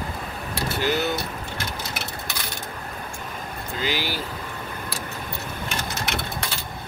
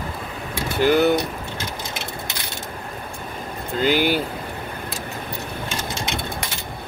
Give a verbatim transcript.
two, three,